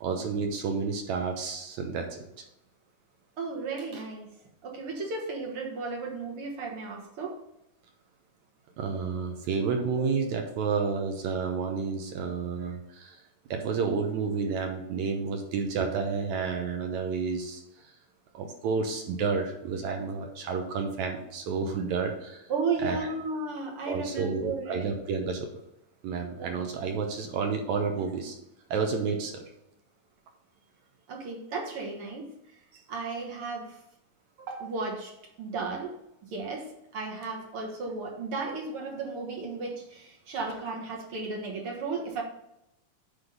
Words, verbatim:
Also with so many stars, and that's it. Oh, really nice. Okay, which is your favorite Bollywood movie, if I may ask so? Uh, favorite movies that was uh, one is uh, that was an old movie. The name was Dil Chahta Hai, and another is of course Dar because I'm a Shah Rukh Khan fan. So Dar, Oh and yeah, I also remember. I love Priyanka Chopra, ma'am, and also I watch his all all her movies. I also made sir. Okay, that's really nice. I have watched Dar. Yes, I have also watched. Dar is one of the movie in which Shah Rukh Khan has played a negative role. If I